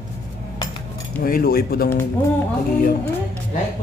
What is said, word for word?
May iluoy po dang pag-iyaw.